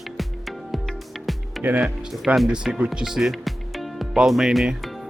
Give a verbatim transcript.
Yine işte Fendi'si, Gucci'si, Balmain'i,